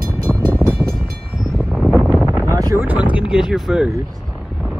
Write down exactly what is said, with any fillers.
Not sure which one's gonna get here first.